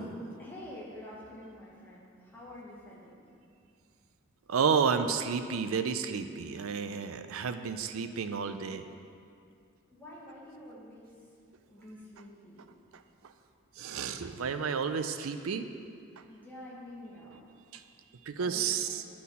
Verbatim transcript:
Hey, good afternoon, my friend. How are you feeling? Oh, I'm sleepy, very sleepy. I uh, have been sleeping all day. Why why do you always be sleepy? Why am I always sleepy? Yeah, I mean, yeah. I mean, Because